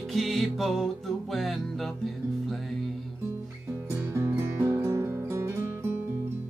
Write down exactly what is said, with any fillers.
Keep out the wind up in flames.